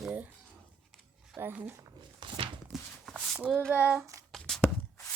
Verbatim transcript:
Bakın. Burada